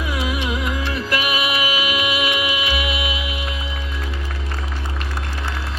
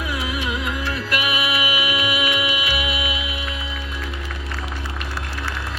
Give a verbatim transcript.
(no speech)